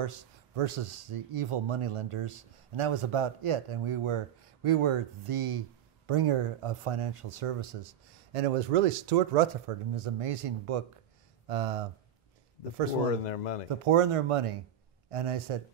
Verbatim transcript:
versus the evil moneylenders, and that was about it. And we were we were the bringer of financial services. And it was really Stuart Rutherford in his amazing book, uh, the, the first Poor one, and Their Money. The Poor and Their Money. And I said,